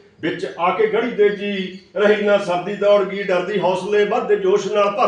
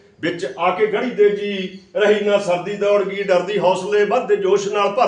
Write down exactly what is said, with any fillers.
ਵਿੱਚ ਆ ਕੇ ਗੜੀ ਤੇਜੀ ਰਹੀ ਨਾ ਸਰਦੀ ਦੌੜ ਗਈ ਡਰਦੀ ਹੌਸਲੇ ਵੱਧਦੇ ਜੋਸ਼ ਨਾਲ